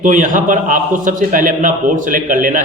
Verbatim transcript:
तो यहाँ पर आपको सबसे पहले अपना बोर्ड सेलेक्ट कर लेना है।